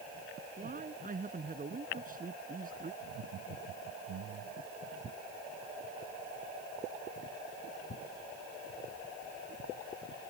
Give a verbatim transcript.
Why I haven't had a wink of sleep these three...